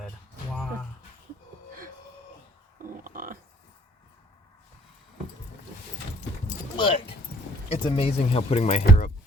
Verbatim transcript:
Wow. Look. It's amazing how putting my hair up